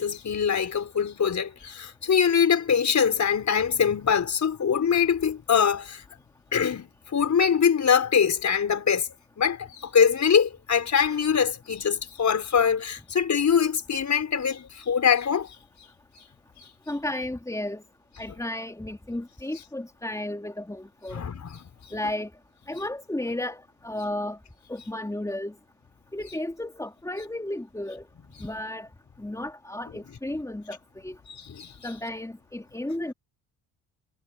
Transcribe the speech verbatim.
this feel like a full project. So you need a patience and time simple. So food made with uh, food made with love taste and the best. But occasionally I try new recipe just for fun. So do you experiment with food at home? Sometimes, yes, I try mixing street food style with the home food. Like, I once made a uh, upma noodles. It tasted surprisingly good, but not all experiments succeed. Sometimes it ends in